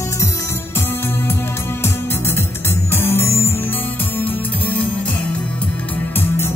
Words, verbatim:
(no speech)